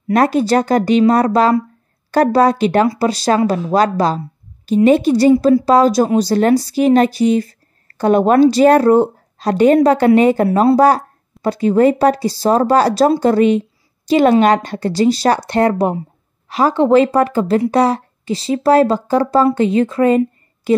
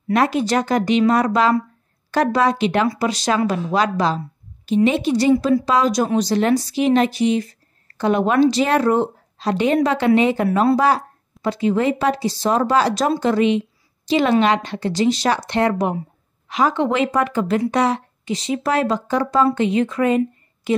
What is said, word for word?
na ki jaka dimar bam, kat ba kidang persang ban wat bam. Kine ki jing penpau jong u Zelensky na Kiev, kalawan jiaru haden ba kane kanong ba, pat ki weipat ki sorba jong keri, ki lengat ha ke jing syak ther bom. Ha ke weipat ke benta ki sipai ba kerpang ke Ukraine,